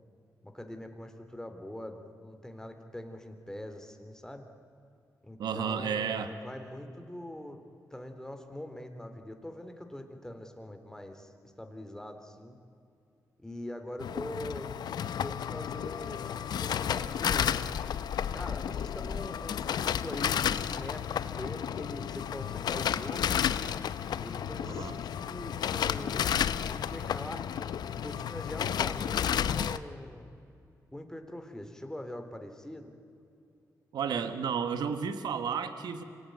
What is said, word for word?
Uma academia com uma estrutura boa, não tem nada que pegue um Gympass, assim, sabe? Aham, Então, é. vai muito do também do nosso momento na vida. Eu tô vendo que eu tô entrando nesse momento mais estabilizado, assim. E agora eu tô querendo fazer. Cara, busca num, num sítio aí, metros dele, que ele, você pode ficar o jogo. E tem um sítio que chegar lá, rotina de alongamento com hipertrofia. Você chegou a ver algo parecido? Olha, não, eu já ouvi falar que